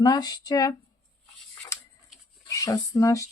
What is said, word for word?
szesnaście, szesnaście,